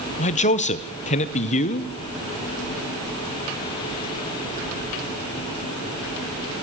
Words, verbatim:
Why, Joseph, can it be you?